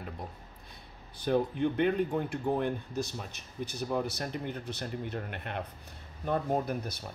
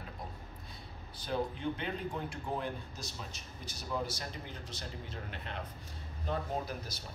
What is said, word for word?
So you're barely going to go in this much, which is about a centimeter to centimeter and a half, not more than this much.